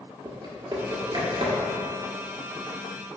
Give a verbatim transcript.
(no speech)